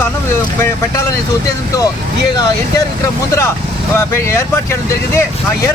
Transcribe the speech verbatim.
పెట్టాలనే ఉద్దేశంతో ఈ ఎన్టీఆర్ విగ్రహం ముందర ఏర్పాటు చేయడం జరిగింది. ఆ